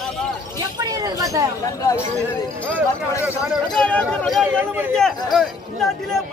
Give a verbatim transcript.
எப்படி இருக்கு பார்த்தா